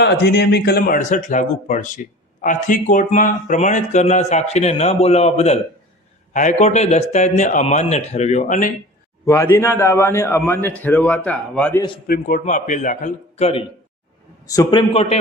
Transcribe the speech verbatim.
અધિનિયમની કલમ અડસઠ લાગુ પડશે। આથી કોર્ટમાં પ્રમાણિત કરનાર સાક્ષીને ન બોલાવવા બદલ હાઈકોર્ટે દસ્તાવેજને અમાન્ય ઠેરવ્યો અને વાદીના દાવાને અમાન્ય ઠેરવાતા વાદીએ સુપ્રીમ કોર્ટમાં અપીલ દાખલ કરી। સુપ્રીમ કોર્ટે